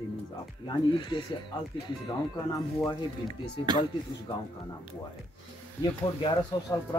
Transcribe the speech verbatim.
यानी इब्ते से अल्तित इस गांव का नाम हुआ है, बिब्ते से बल्तित उस गांव का नाम हुआ है। ये फोर्ट ग्यारह सौ साल